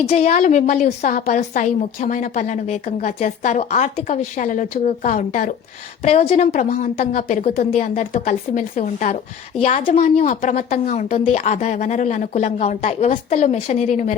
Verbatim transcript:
విజయాలు మిమ్మల్ని ఉత్సాహపరుస్తాయి. ముఖ్యమైన పనులను వేగంగా చేస్తారు. ఆర్థిక విషయాలలో చురుకుగా ఉంటారు. ప్రయోజనం ప్రభావవంతంగా పెరుగుతుంది. అందరితో కలిసిమెలిసి ఉంటారు. యాజమాన్యం అప్రమత్తంగా ఉంటుంది. ఆదాయ వనరులు అనుకూలంగా ఉంటాయి. వ్యవస్థలో మెషనరీని